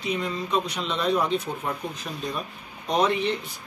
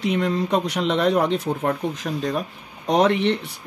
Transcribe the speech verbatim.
टीएमएम का क्वेश्चन लगा है जो आगे फोर पार्ट को क्वेश्चन देगा। और ये